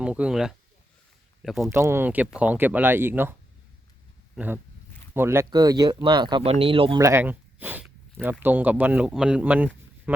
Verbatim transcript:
โมงครึ่งแล้วเดี๋ยวผมต้องเก็บของเก็บอะไรอีกเนาะนะครับหมดแลกเกอร์เยอะมากครับวันนี้ลมแรงนะครับตรงกับวันมันมัน